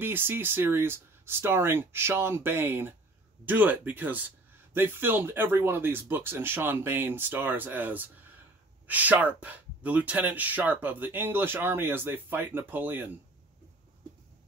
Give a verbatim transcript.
B C series starring Sean Bain, do it, because they filmed every one of these books, and Sean Bain stars as Sharp, the Lieutenant Sharp of the English army as they fight Napoleon.